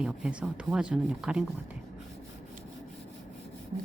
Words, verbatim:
옆에서 도와주는 역할인 것 같아요.